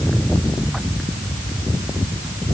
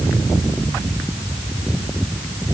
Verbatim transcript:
(no speech)